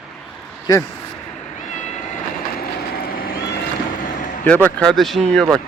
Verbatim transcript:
Gel. Gel bak, kardeşin yiyor bak.